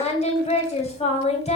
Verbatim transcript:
London Bridge is falling down.